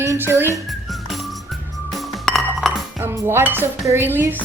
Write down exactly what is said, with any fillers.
green chili, um, lots of curry leaves,